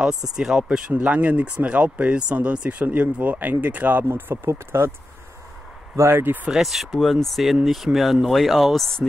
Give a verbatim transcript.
aus, dass die Raupe schon lange nichts mehr Raupe ist, sondern sich schon irgendwo eingegraben und verpuppt hat, weil die Fressspuren sehen nicht mehr neu aus,